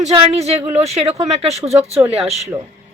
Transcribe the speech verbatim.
Journey যেগুলো সেরকম একটা সুযোগ চলে আসলো।